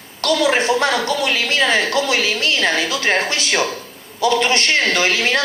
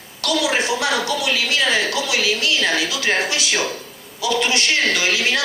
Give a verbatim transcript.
¿Cómo reformaron? ¿Cómo eliminan, cómo eliminan la industria del juicio? Obstruyendo, eliminando